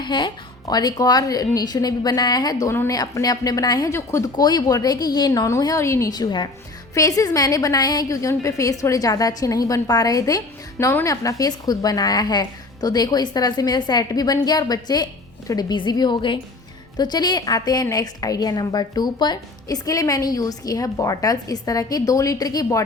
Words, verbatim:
है और एक और नीशू ने भी बनाया है। दोनों ने अपने अपने बनाए हैं जो खुद को ही बोल रहे हैं कि ये नोनू है और ये नीशू है। फेसेस मैंने बनाए हैं क्योंकि उन पे फेस थोड़े ज़्यादा अच्छे नहीं बन पा रहे थे। नोनू ने अपना फेस खुद बनाया है। तो देखो इस तरह से मेरा सेट भी बन गया और बच्चे थोड़े बिजी भी हो गए। तो चलिए आते हैं नेक्स्ट आइडिया नंबर टू पर। इसके लिए मैंने यूज़ की है बॉटल्स। इस तरह की दो लीटर की बॉटल